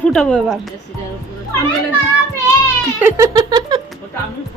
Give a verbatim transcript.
ফুটাবো এবার